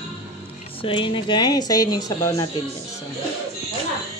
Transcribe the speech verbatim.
So, yun na guys. Ayun yung sabaw natin. So,